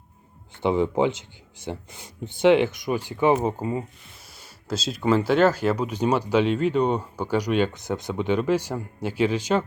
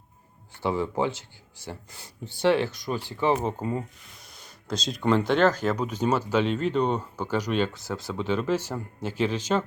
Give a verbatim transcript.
ставив пальчик і все. І все, якщо цікаво, кому пишіть в коментарях, я буду знімати далі відео, покажу, як все, все буде робитися, який рычаг.